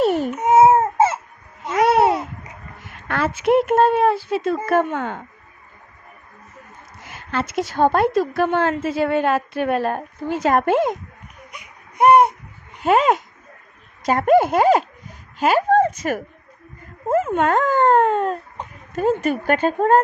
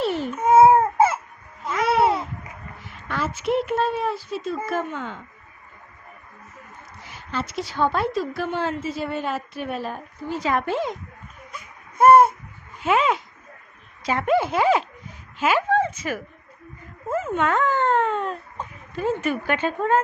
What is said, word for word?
হ্যাঁ, আজকেই ক্লাবে আসবে দুর্গা মা। আজকে সবাই দুর্গা মা আনতে যাবে রাত্রেবেলা, তুমি যাবে? হ্যাঁ যাবে? হ্যাঁ হ্যাঁ বলছো? ও মা, তুমি দুর্গা ঠাকুর